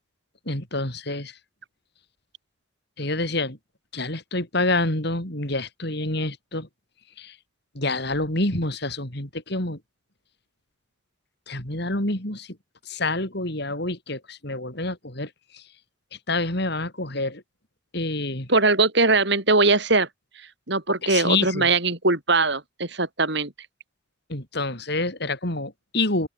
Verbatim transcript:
Entonces, ellos decían, ya le estoy pagando, ya estoy en esto, ya da lo mismo, o sea, son gente que mo- ya me da lo mismo si salgo y hago y que si me vuelven a coger, esta vez me van a coger, eh, Por algo que realmente voy a hacer, no porque porque sí otros me hice. hayan inculpado. Exactamente. Entonces era como, y